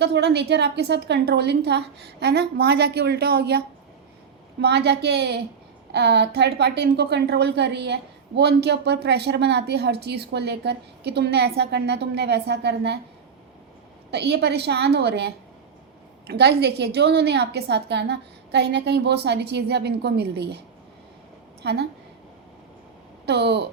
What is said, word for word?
का थोड़ा नेचर आपके साथ कंट्रोलिंग था, है ना, वहाँ जाके उल्टा हो गया, वहाँ जाके थर्ड पार्टी इनको कंट्रोल कर रही है, वो इनके ऊपर प्रेशर बनाती है हर चीज़ को लेकर कि तुमने ऐसा करना है, तुमने वैसा करना है, तो ये परेशान हो रहे हैं। गाइस देखिए, जो उन्होंने आपके साथ कहा ना, कहीं ना कहीं बहुत सारी चीज़ें अब इनको मिल रही है है ना। तो